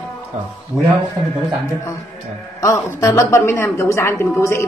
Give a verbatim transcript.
اه ولها اخت متجوزه عندك؟ اه اه اختها الاكبر منها متجوزه عندي، متجوزه